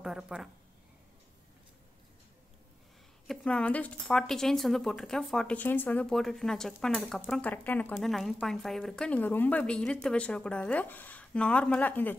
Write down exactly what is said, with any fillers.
வர போகிறேன். இப்போ நான் வந்து ஃபார்ட்டி செயின்ஸ் வந்து போட்டிருக்கேன். ஃபார்ட்டி செயின்ஸ் வந்து போட்டுட்டு நான் செக் பண்ணதுக்கப்புறம் கரெக்டாக எனக்கு வந்து நைன் பாயிண்ட் ஃபைவ் இருக்குது. நீங்கள் ரொம்ப இப்படி இழுத்து வச்சிடக்கூடாது. நார்மலாக இந்த